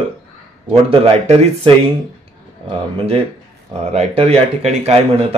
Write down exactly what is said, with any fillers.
what the writer is saying, म्हणजे writer या ठिकाणी काय म्हणत